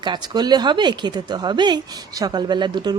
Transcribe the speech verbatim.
কাজ করলে হবে, খেতে তো হবে। সকালবেলা দুটো